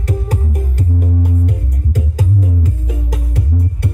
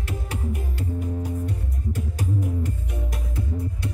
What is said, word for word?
(no speech)